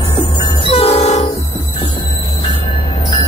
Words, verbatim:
(no speech)